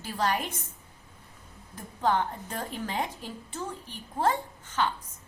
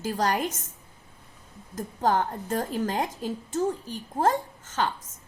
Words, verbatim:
divides the, the image in two equal halves.